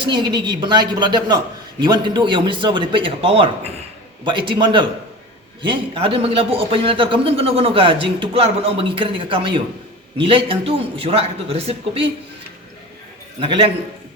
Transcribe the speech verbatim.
ni hari ni benar ki beladap no ngiwan kenduk yang minister berdepek yang power ba iti mandal he ada mengilabu open minister kamdun kono-kono ka jing tuklar bonong bangikran ka kamayo nilai yang tu syurak itu resep kopi nak kalian